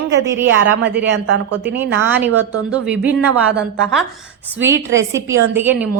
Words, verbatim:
ಹೆಂಗದಿರಿ, ಆರಾಮದಿರಿ ಅಂತ ಅನ್ಕೋತೀನಿ. ನಾನಿವತ್ತೊಂದು ವಿಭಿನ್ನವಾದಂತಹ ಸ್ವೀಟ್ ರೆಸಿಪಿಯೊಂದಿಗೆ ನಿಮ್ಮ